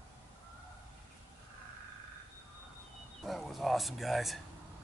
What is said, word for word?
That was awesome, guys.